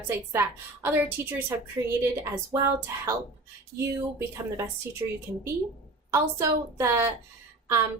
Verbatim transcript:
websites that other teachers have created as well to help you become the best teacher you can be. Also, the um,